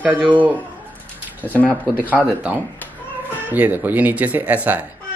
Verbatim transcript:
का जो जैसे मैं आपको दिखा देता हूँ, ये देखो ये नीचे से ऐसा है,